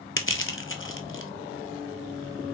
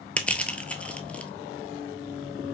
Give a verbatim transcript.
(no speech)